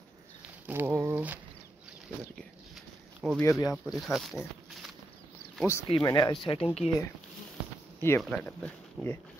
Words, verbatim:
वो किधर के, वो भी अभी आपको दिखाते हैं। उसकी मैंने आज सेटिंग की है, ये वाला डब्बा, ये